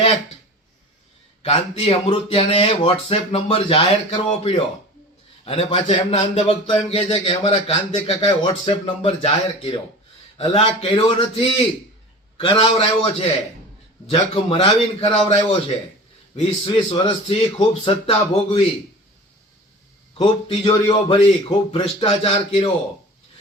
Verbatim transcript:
Act કાંતિ અમૃતિયાને WhatsApp number જાહેર કરવો પડ્યો અને પાછા એમના અંધભક્તો એમ કહે છે કે અમારા કાંતિ કાકાએ વોટ્સએપ નંબર જાહેર કર્યો. અલા કર્યો નથી, કરાવરાયો છે, જખ મરાવીને કરાવરાયો છે. વીસ વીસ વર્ષથી ખૂબ સત્તા ભોગવી, ખૂબ તિજોરીઓ ભરી, ખૂબ ભ્રષ્ટાચાર કર્યો,